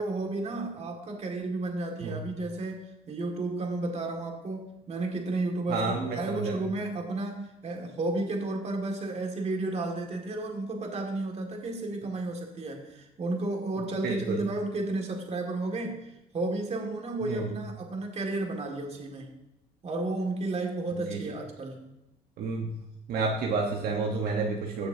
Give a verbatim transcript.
हो भी ना, आपका करियर भी बन जाती है। अभी जैसे यूट्यूब का मैं बता रहा हूँ आपको, मैंने कितने यूट्यूबर्स को हाँ मैं देखा है, वो समझ रहा शुरू हूँ। में अपना हॉबी के तौर पर बस ऐसी वीडियो डाल देते थे और उनको पता भी नहीं होता था कि इससे भी कमाई हो सकती है उनको। और चलते चलते बिल्कुल। भाई उनके इतने सब्सक्राइबर हो गए, हॉबी से उन्होंने वही अपना हम्म। अपना करियर बना लिया उसी में, और वो उनकी लाइफ बहुत जी अच्छी है जी। आजकल। हम्म, मैं आपकी बात से सहमत हूँ, मैंने भी कुछ